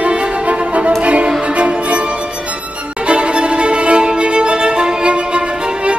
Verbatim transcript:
(no speech)